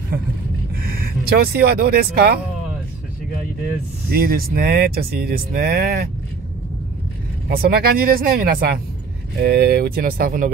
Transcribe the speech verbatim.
調子はどうですか？調子がいいです。いいですね。調子いいですね。まあそんな感じですね、皆さん。えー、うちのスタッフの